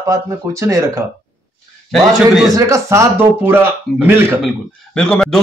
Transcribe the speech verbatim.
पात में कुछ नहीं रखा, एक दूसरे का साथ दो पूरा मिलकर। बिल्कुल बिल्कुल।